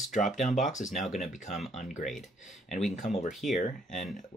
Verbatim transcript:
drop-down box is now going to become ungrayed. And we can come over here, and